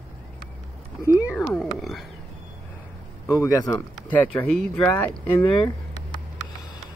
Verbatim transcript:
Oh, we got some tetrahedrite in there.